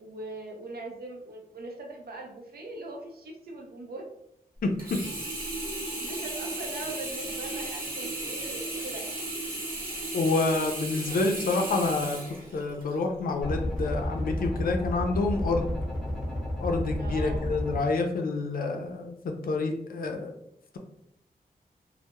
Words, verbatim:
و- ونعزم ونفتتح بقى البوفيه اللي هو فيه الشيبسي والبونبون. دي كانت اكتر لعبه بالنسبه لنا يعني كانت ايه كده يعني. وبالنسبة لي بصراحة أنا كنت بروح مع ولاد عمتي وكده، كان عندهم أرض أرض كبيرة اه. كده زراعية في ال- في الطريق، آه،